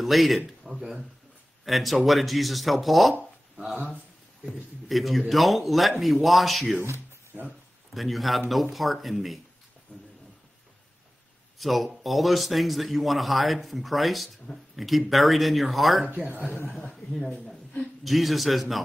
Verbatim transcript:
related. Okay. And so what did Jesus tell Paul? Uh-huh. If you don't let me wash you, yeah. then you have no part in me. So all those things that you want to hide from Christ and keep buried in your heart, Jesus says no.